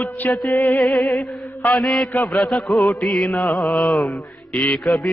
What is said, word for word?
उच्यते अनेक व्रत कोटीनां एक